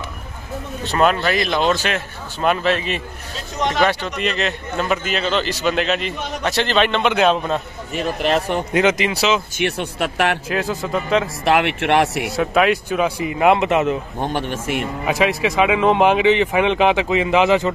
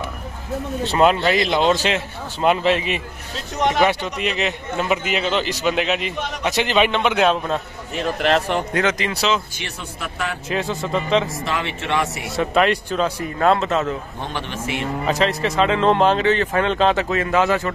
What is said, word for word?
उस्मान भाई लाहौर से, उस्मान भाई की रिक्वेस्ट होती है कि नंबर दिया करो इस बंदे का जी। अच्छा जी भाई नंबर दें आप अपना। जीरो त्रै सौ जीरो तीन सौ छह सौ सतहत्तर छह सौ सतहत्तर सताईस चौरासी सताईस चौरासी। नाम बता दो। मोहम्मद वसीम। अच्छा इसके साढ़े नौ मांग रहे हो, ये फाइनल कहाँ तक कोई अंदाजा? छोटा